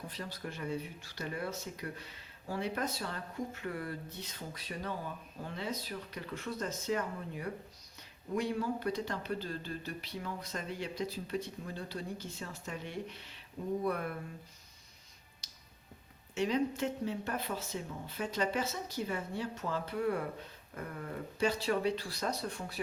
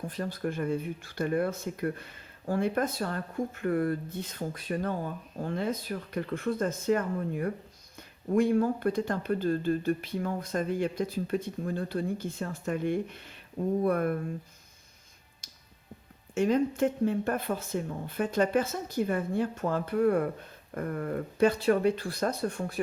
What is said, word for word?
confirme ce que j'avais vu tout à l'heure, c'est que on n'est pas sur un couple dysfonctionnant, hein. On est sur quelque chose d'assez harmonieux, où il manque peut-être un peu de, de, de piment, vous savez, il y a peut-être une petite monotonie qui s'est installée, ou euh, et même peut-être même pas forcément. En fait, la personne qui va venir pour un peu euh, euh, perturber tout ça, ce fonctionnement,